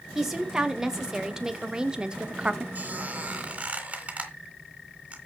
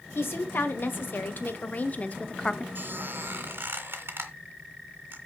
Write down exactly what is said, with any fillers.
He soon found it necessary to make arrangements with a carpenter.